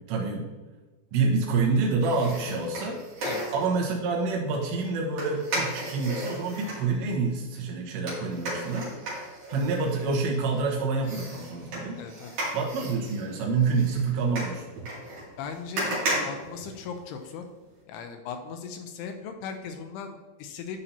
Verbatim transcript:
Tabii, bir Bitcoin değil de daha az bir şey alsa ama mesela ne batayım ne böyle çok çıkayım diyorsa o zaman Bitcoin en iyi seçenek şeyler coin'in başında. Hani ne batı, o şey kaldıraç falan yapmıyor. Evet, evet. Batmaz diyorsun yani sen mümkün değil, sıfır kalma var. Bence batması çok çok zor. Yani batması için bir sebep yok. Herkes bundan istediği